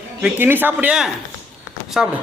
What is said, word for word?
விக்கி நீ சாப்பிடியா? சாப்பிடு.